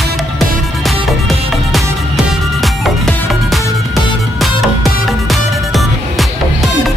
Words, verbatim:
(no speech)